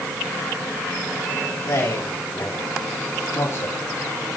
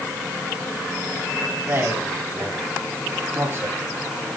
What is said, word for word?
Prego, buono. Non so.